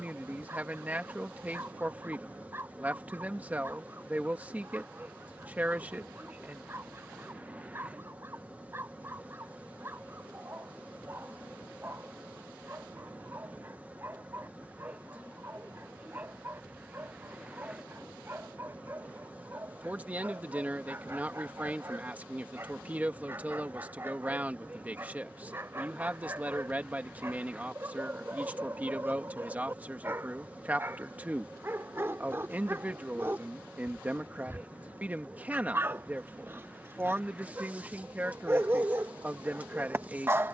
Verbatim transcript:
communities have a natural taste for freedom. Left to themselves, they will seek it, cherish it, and Towards the end of the dinner, they could not refrain from asking if the torpedo flotilla was to go round with the big ships. Will you have this letter read by the commanding officer of each torpedo boat to his officers and crew? Chapter two of Individualism in Democratic Freedom cannot, therefore, form the distinguishing characteristics of democratic agency.